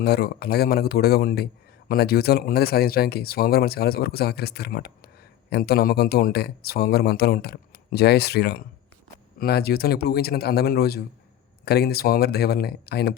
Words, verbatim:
ఉన్నారు. అలాగే మనకు తోడుగా ఉండి, మన జీవితంలో ఉన్నతి సాధించడానికి స్వామివారు మనకు చాలా వరకు సహకరిస్తారన్నమాట. ఎంతో నమ్మకంతో ఉంటే స్వామివారు మనతోనే ఉంటారు. జై శ్రీరామ్. నా జీవితంలో ఎప్పుడు ఊహించినంత అందమైన రోజు కలిగింది స్వామివారి దయ వల్లనే. ఆయన